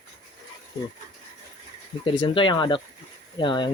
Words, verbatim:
Tuh. Dikit dari sana tuh yang ada ya, yang